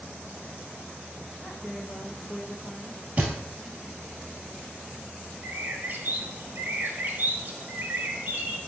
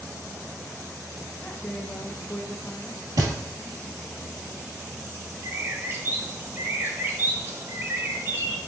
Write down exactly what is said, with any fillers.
Very well, boil the fire.